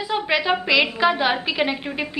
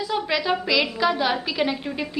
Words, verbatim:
of breath और पेट का दर्द की कनेक्टिविटी